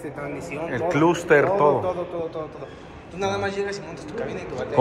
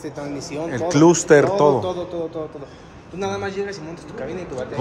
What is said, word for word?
de transmisión, el clúster, todo. Todo, todo, todo, todo. Tú nada más llegas y montas tu cabina y tu batería.